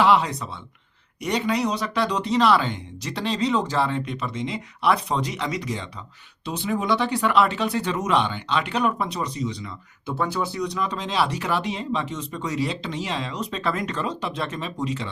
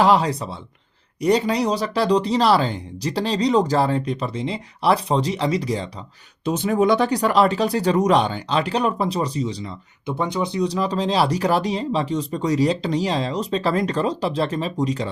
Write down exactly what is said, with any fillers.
रहा है सवाल, एक नहीं हो सकता दो तीन आ रहे हैं, जितने भी लोग जा रहे हैं पेपर देने। आज फौजी अमित गया था तो उसने बोला था कि सर आर्टिकल से जरूर आ रहे हैं, आर्टिकल और पंचवर्षीय योजना। तो पंचवर्षीय योजना तो मैंने आधी करा दी है, बाकी उस पर कोई रिएक्ट नहीं आया है, उस पर कमेंट करो तब जाके मैं पूरी करा